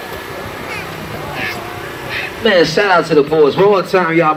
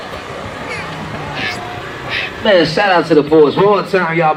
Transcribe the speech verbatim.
Man, shout out to the boys. One more time, y'all.